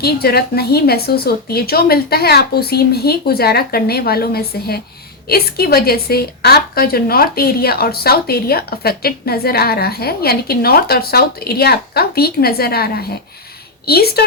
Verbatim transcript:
की जरूरत नहीं महसूस होती है। जो मिलता है आप उसी में ही गुजारा करने वालों में से है। इसकी वजह से आपका जो नॉर्थ एरिया और साउथ एरिया अफेक्टेड नज़र आ रहा है, यानी कि नॉर्थ और साउथ एरिया आपका वीक नज़र आ रहा है। ईस्ट और